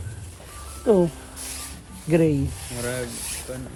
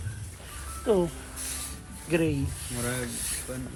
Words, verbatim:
Oh, gray. Murag